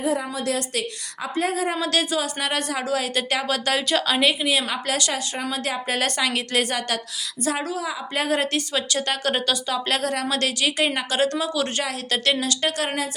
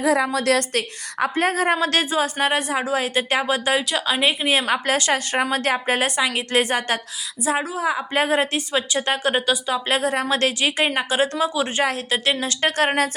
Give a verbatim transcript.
घरामध्ये असते. आपल्या घरामध्ये जो असणारा झाडू आहे तर त्याबद्दलचे अनेक नियम आपल्या शास्त्रामध्ये आपल्याला सांगितले जातात. झाडू हा आपल्या घरातील स्वच्छता करत असतो. आपल्या घरामध्ये जी काही नकारात्मक ऊर्जा आहे तर ते नष्ट करण्याचं